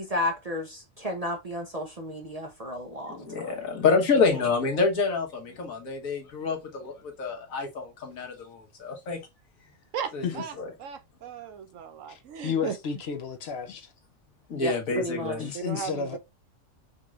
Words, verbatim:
these actors cannot be on social media for a long time. Yeah, but I'm sure they know. I mean, they're Gen Alpha. I mean, come on, they they grew up with the with the iPhone coming out of the womb, so like, so it's just like U S B cable attached. Yeah, yeah basically instead of